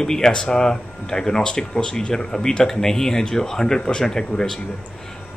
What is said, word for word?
भी ऐसा diagnostic procedure अभी तक नहीं है जो हंड्रेड परसेंट एक्यूरेसी दे।